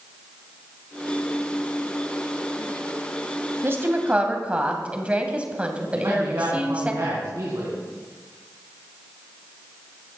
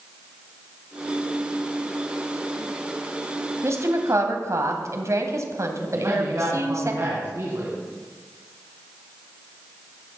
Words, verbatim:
Mister Micawber coughed and drank his punch with an air of exceeding second. Easily.